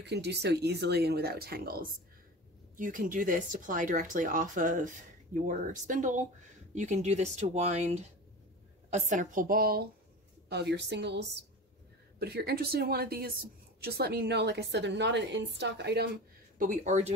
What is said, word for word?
you can do so easily and without tangles. You can do this to apply directly off of your spindle. You can do this to wind a center pull ball of your singles. But if you're interested in one of these, just let me know. Like I said, they're not an in-stock item, but we are doing